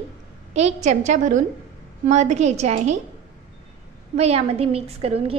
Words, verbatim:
एक चमचा भरून मध घ्यायचे आहे व यामध्ये मिक्स करून घे